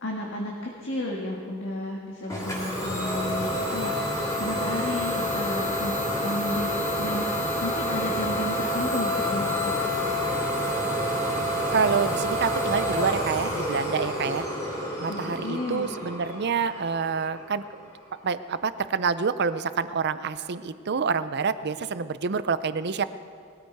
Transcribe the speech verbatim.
anak-anak kecil yang udah keseberumuran itu seringkali, eee, untuk menulis dan mungkin ada jam-jam tertentu untuk melakukan tersebut? Kalau di sini kan aku tinggal di luar ya, Kak, ya, di Belanda ya, Kak, ya. Matahari Oke. itu sebenarnya, eee, kan pa pa apa, terkenal juga kalau misalkan orang asing itu, orang barat biasa senang berjemur kalau ke Indonesia.